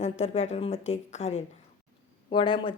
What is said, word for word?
नंतर बॅटरमध्ये घालेल. वड्यामध्ये